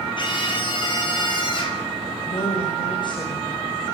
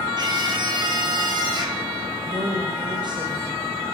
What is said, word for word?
No, no, sir.